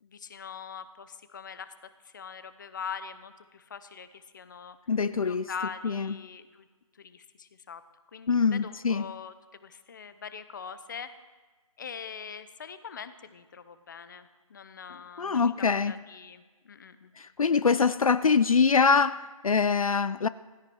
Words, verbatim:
vicino a posti come la stazione, robe varie, è molto più facile che siano Dai turisti, sì. locali tu turistici, esatto. Quindi Mh, vedo un sì. po' tutte queste varie cose e solitamente mi trovo bene. Non non Ah, mi capita okay. di mh, mh, mh. Quindi questa strategia, ehm, la